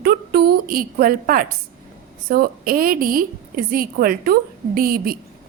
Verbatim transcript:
to two equal parts. So A D is equal to D B.